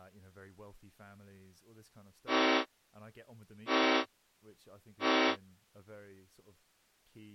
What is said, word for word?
uh, you know, very wealthy families, all this kind of stuff. And I get on with them equally, which I think has been a very sort of key